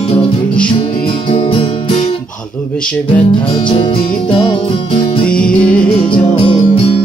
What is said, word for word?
তবে সইব। ভালোবেসে ব্যথা যদি দাও দিয়ে যাও